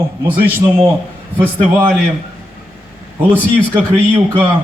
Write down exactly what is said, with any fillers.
музичному фестивалі Голосіївська Криївка